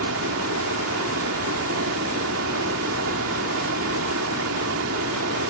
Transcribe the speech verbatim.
(no speech)